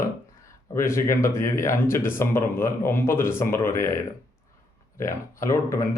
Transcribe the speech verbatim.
അപേക്ഷിക്കേണ്ട തീയതി അഞ്ച് ഡിസംബർ മുതൽ ഒമ്പത് ഡിസംബർ വരെയായിരുന്നു. അറിയാം. അലോട്ട്മെൻറ്റ്